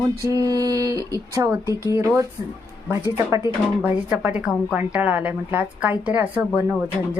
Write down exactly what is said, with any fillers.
ची इच्छा होती की रोज भाजी चपाती खाऊन भाजी चपाती खाऊन कंटाळा आलाय. म्हटलं आज काहीतरी असं बनव झंझट